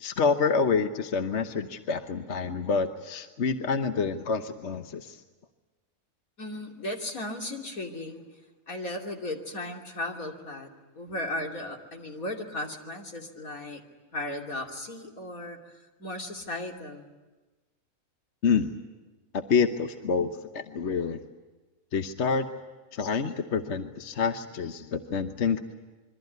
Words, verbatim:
discover a way to send message back in time, but with another consequences. Mm, that sounds intriguing. I love a good time travel plot. Where are the, I mean, were the consequences like paradoxy or more societal? Hmm, a bit of both, eh, really. They start trying to prevent disasters, but then think